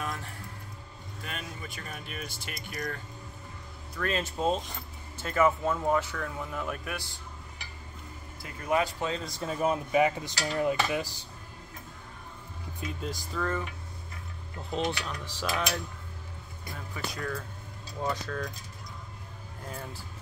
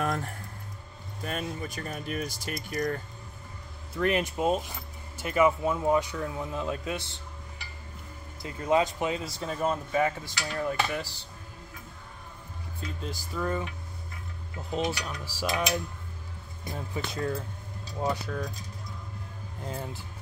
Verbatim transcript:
on. Then what you're going to do is take your three inch bolt, take off one washer and one nut like this. Take your latch plate, this is going to go on the back of the swinger like this. Feed this through the holes on the side, and then put your washer and